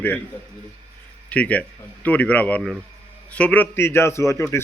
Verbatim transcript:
ਠੀਕ ਹੈ, ਧੂਰੀ ਭਰਾਵਾ ਉਹਨਾਂ ਨੂੰ। ਸੋ ਵੀਰੋ ਤੀਜਾ ਸੂਆ ਝੋਟੀ